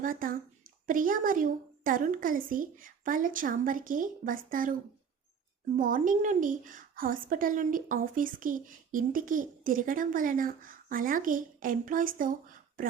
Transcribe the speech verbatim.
తర్వాత ప్రియా మరియు తరుణ్ కలిసి వాళ్ళ ఛాంబర్కి వస్తారు. మార్నింగ్ నుండి హాస్పిటల్ నుండి ఆఫీస్కి ఇంటికి తిరగడం వలన అలాగే ఎంప్లాయీస్తో